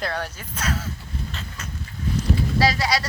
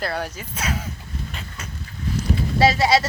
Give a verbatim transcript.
meteorologist. There's the